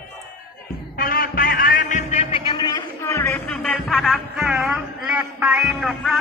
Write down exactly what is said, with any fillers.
Followed by R M S A Secondary School Resubel Parak girl led by Nokra